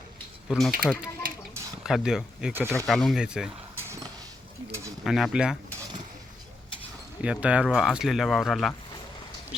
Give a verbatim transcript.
पूर्ण खत खाद्य एकत्र कालून घ्यायचं आहे आणि आपल्या या तयार असलेल्या वावराला